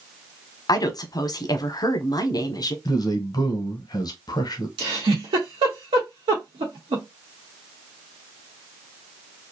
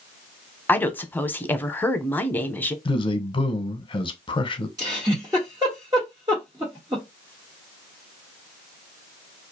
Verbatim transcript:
I don't suppose he ever heard my name as you... There's a boom as precious...